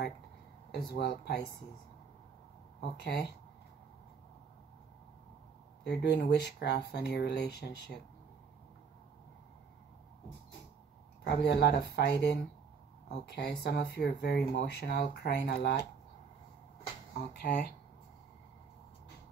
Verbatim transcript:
as well, Pisces. Okay? They're doing witchcraft on your relationship. Probably a lot of fighting. Okay? Some of you are very emotional, crying a lot. Okay?